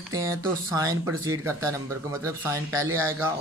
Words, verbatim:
हैं तो sign proceed करता है नंबर को, मतलब साइन पहले आएगा